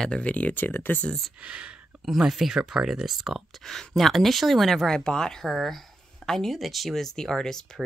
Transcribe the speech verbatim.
other video too, that this is my favorite part of this sculpt. Now, initially, whenever I bought her, I knew that she was the artist